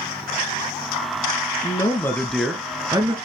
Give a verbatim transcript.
No, Mother dear, I'm